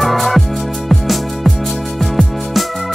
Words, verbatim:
(no speech)